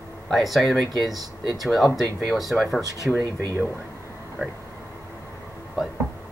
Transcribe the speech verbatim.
I decided to make it into an update video instead of my first Q and A video. Alright. But